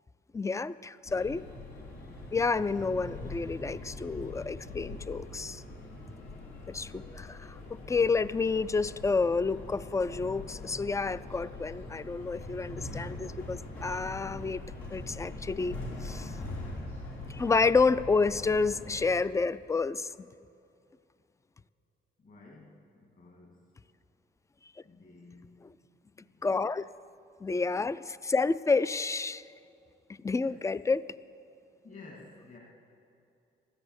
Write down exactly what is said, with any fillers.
Yeah, sorry. Yeah, I mean, no one really likes to uh, explain jokes. That's true. Okay, let me just uh, look up for jokes. So yeah, I've got one. I don't know if you'll understand this because ah wait, it's actually why don't oysters share their pearls? Why? Because they Because they are selfish. Do you get it? yes, they